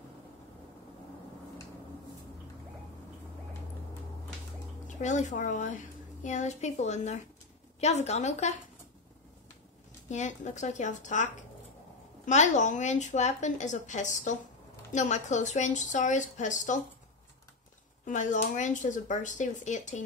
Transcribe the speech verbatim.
It's really far away. Yeah, there's people in there. Do you have a gun, okay? Yeah, it looks like you have attack. My long range weapon is a pistol. No, my close range, sorry, is a pistol. And my long range is a bursty with eighteen.